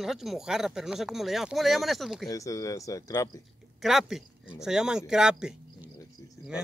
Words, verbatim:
Nosotros mojarra, pero no sé cómo le llaman. ¿Cómo le llaman estos, Buki? Ese es, es crappie. Crappie. Se llaman crappie.